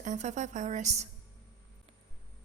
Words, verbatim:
and five five iOS.